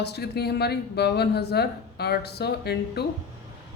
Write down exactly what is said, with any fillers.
cost कितनी है हमारी बावन हज़ार आठ सौ इंटू